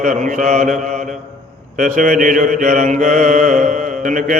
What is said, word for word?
ਧਰਮਸਾਲ ਤਿਸ ਵੇ ਜੇ ਜੋ ਚਰੰਗ ਤਿਨ